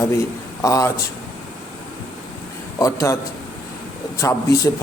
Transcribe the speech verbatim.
হবে আজ অর্থাৎ ছাব্বিশে